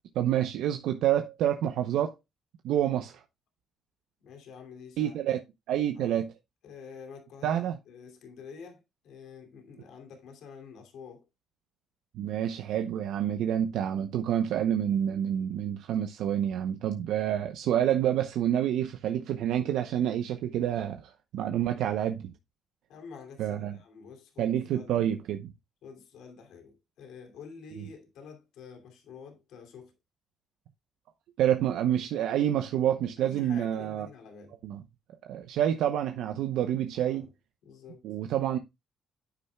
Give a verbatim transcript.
طب ماشي، اذكر ثلاث ثلاث محافظات جوه مصر. ماشي يا عم، دي اي سهلة. ثلاثة، اي ثلاثة. آه، القاهرة، سهلة. آه، اسكندرية، آه، عندك مثلا أسوان. ماشي حلو يا عم، كده انت عملتهم كمان في اقل من من من خمس ثواني يا عم. طب آه، سؤالك بقى بس والنبي ايه، في خليك في الحنان كده عشان انا ايه شكلي كده معلوماتي على قدي. يا عم حاجات سهلة يا عم، بص خد فخليك في السؤال ده. الطيب كده. خد السؤال ده حلو. آه، قول لي تلات آه، مشروبات آه، سخنة. تلات م... مش اي مشروبات، مش أي لازم حاجة اللي يجي آه، على بالك. آه، شاي طبعا، احنا على طول ضريبة اه شاي. بالظبط. وطبعا